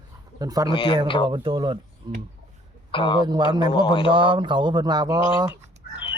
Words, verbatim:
เพิ่นฟันเมื่อกี้มันก็บอกเป็นตัวรถอืมเอาเบิ่งว่ามันแม่นเพราะเพิ่นบ่มันเข้ากับเพิ่นว่าบ่